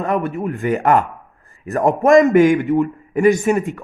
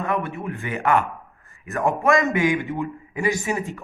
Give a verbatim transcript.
ا بدي اقول في ا. اذا او بوين بي بدي اقول انرجي سينيتيك